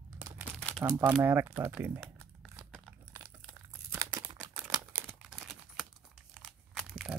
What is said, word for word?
Tanpa merek berarti ini. Kita